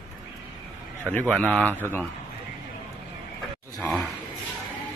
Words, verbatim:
小旅馆呐、啊，这种市场。